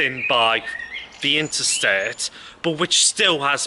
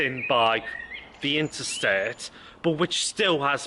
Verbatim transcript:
in by the interstate, but which still has